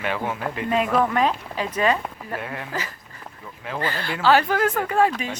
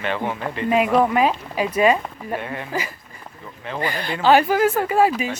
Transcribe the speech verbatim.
Megome benim. Megome, Ece. Leheme. Yok, Megome benim. Alfabesi o kadar değişik